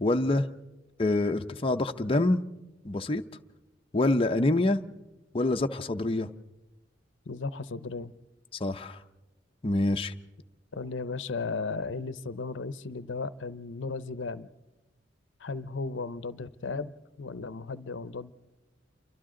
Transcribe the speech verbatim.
ولا آه، ارتفاع ضغط دم بسيط، ولا انيميا، ولا ذبحة صدرية؟ ذبحة صدرية. صح. ماشي. قول لي يا باشا، ايه الاستخدام الرئيسي لدواء النورازيبام؟ هل هو مضاد اكتئاب ولا مهدئ ومضاد